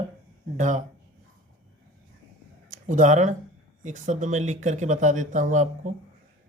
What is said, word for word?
ढ। उदाहरण एक शब्द मैं लिख करके बता देता हूँ आपको।